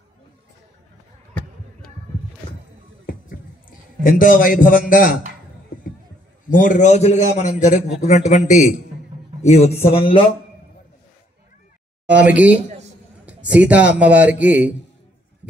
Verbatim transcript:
ఎంతో వైభవంగా మూడు రోజులుగా మనం జరుపుకున్నటువంటి ఈ ఉత్సవంలో స్వామికి సీతా అమ్మవారికి